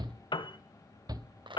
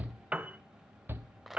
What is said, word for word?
(no speech)